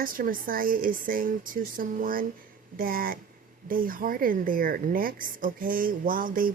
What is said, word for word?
Master Messiah is saying to someone that they harden their necks, okay, while they